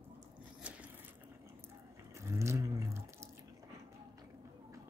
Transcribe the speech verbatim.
음.